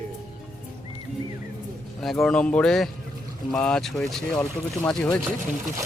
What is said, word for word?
এগারো নম্বরে মাছ হয়েছে, অল্প কিছু মাছই হয়েছে, কিন্তু